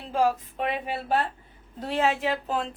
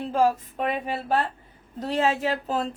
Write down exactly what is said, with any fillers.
inbox করে ফেলবা দুই হাজার পঞ্চাশ